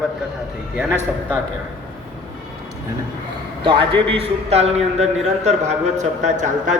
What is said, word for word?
કથા થઈ હતી, એને સપ્તાહ કહેવાય. તો આજે બી સુખતાલની અંદર નિરંતર ભાગવત સપ્તાહ ચાલતા